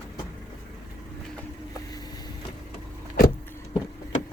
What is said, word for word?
(no speech)